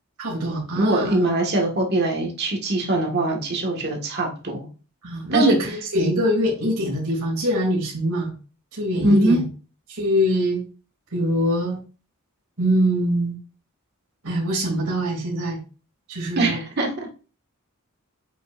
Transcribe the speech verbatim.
差不多，如果以啊。马来西亚的货币来去计算的话，其实我觉得差不多。啊，那但是你可以选一个远一点的地方，既然旅行嘛，就远一嗯哼，点，去，比如，嗯，哎，我想不到哎，现在就是